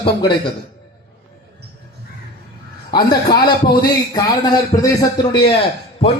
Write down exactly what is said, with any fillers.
கிடைத்தது. அந்த காலப்பகுதி காரைநகர் பிரதேசத்தினுடைய